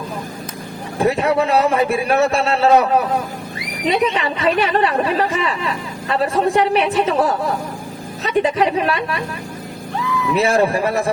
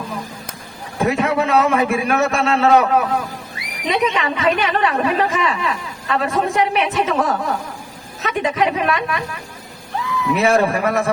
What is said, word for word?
ถุยเท้าก็น้องมาให้บินน้องตานันเราเนี่ยถ้าการไทยเนี่ยน้องหลังเพิ่มมากค่ะอาบัติสมชาติแม่ใช่จังบ่ข้าติดตะไคร้เพิ่มมันเมียเราเพิ่มมันละ